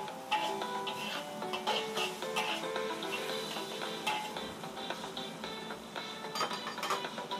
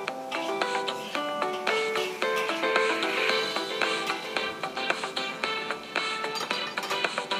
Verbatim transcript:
(no speech)